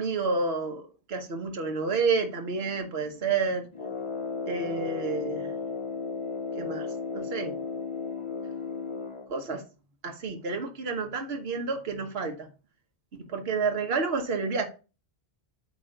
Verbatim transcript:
amigo que hace mucho que no ve, también puede ser. Eh, ¿Qué más? No sé. Cosas así. Tenemos que ir anotando y viendo qué nos falta. Y porque de regalo va a ser el viaje.